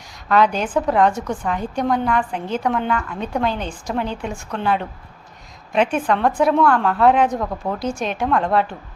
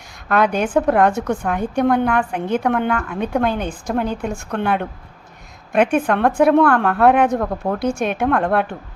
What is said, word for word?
ఆ దేశపు రాజుకు సాహిత్యమన్నా సంగీతమన్నా అమితమైన ఇష్టమని తెలుసుకున్నాడు. ప్రతి సంవత్సరము ఆ మహారాజు ఒక పోటీ చేయటం అలవాటు.